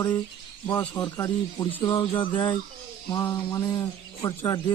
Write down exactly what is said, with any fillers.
করে বা সরকারি পরিষেবাও যা দেয় মানে খরচা